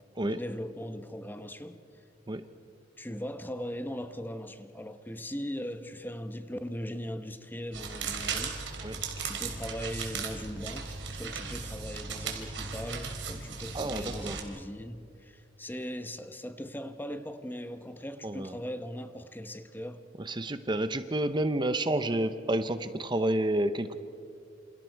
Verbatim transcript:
de Oui, développement, de programmation, oui, tu vas travailler dans la programmation. Alors que si euh, tu fais un diplôme de génie industriel en ingénierie, oui. tu peux travailler dans une banque, comme tu peux travailler dans un hôpital, comme tu peux Ah, travailler dans d'accord. une usine. C'est, ça, ça te ferme pas les portes, mais au contraire, tu Bon, peux ben, travailler dans n'importe quel secteur. ouais, c'est super. Et tu peux même changer. Par exemple, tu peux travailler quelque